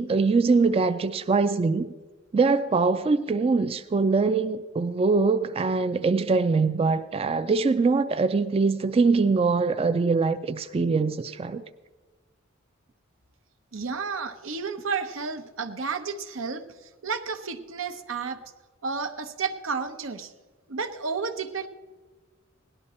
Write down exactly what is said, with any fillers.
uh, using the gadgets wisely, they are powerful tools for learning, work, and entertainment, but uh, they should not uh, replace the thinking or uh, real life experiences, right? Yeah, even for health, a gadgets help like a fitness apps or a step counters. But over depend